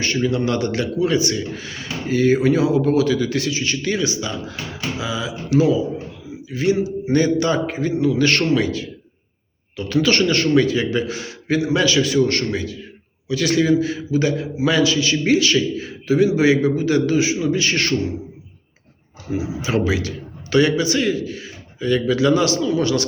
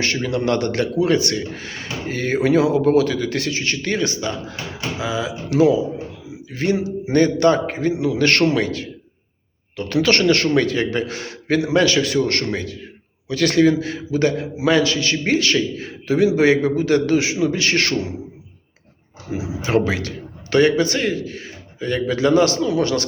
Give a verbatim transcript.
що він нам треба для куриці, і у нього обороти до тисяча чотириста, але він не так, він ну, не шумить. Тобто не то, що не шумить, якби, він менше всього шумить. От якщо він буде менший чи більший, то він якби, буде дуже, ну, більший шум робити. То якби, це якби, для нас, ну, можна сказати,